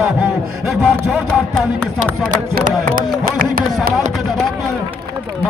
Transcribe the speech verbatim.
हो। एक बार जोरदार ताली के साथ स्वागत किया जाए और इसी के सवाल के जवाब में